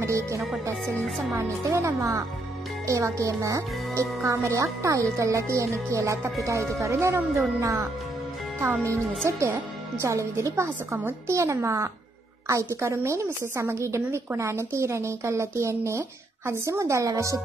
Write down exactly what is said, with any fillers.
කාමරයේ කියන කොටස් වලින් සම්මානිත වෙනවා. ඒ වගේම එක් කාමරයක් ටයිල් කරලා තියෙන කියලාත් අපිට අයිතිකරු දැනුම් දුන්නා. තව මේ නිවසට ජල විදුලි පහසුකමුත් තියෙනවා. අයිතිකරු මේ නිවස සමග ඉඩම විකුණන්න තීරණය කළා තියෙන්නේ හදිසි මුදල් අවශ්‍ය